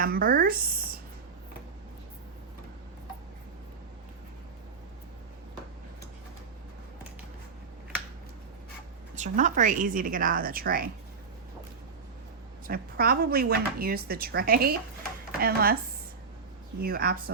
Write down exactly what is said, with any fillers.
numbers. Which are not very easy to get out of the tray. So I probably wouldn't use the tray unless you absolutely